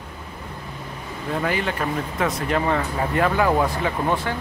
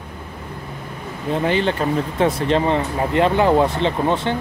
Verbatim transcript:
Vean ahí, la camionetita se llama La Diabla, o así la conocen.